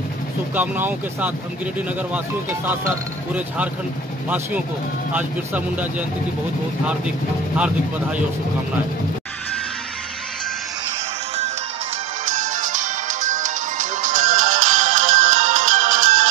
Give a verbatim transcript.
शुभकामनाओं के साथ हम गिरिडीह नगर वासियों के साथ साथ पूरे झारखंड वासियों को आज बिरसा मुंडा जयंती की बहुत बहुत हार्दिक हार्दिक बधाई और शुभकामनाएं।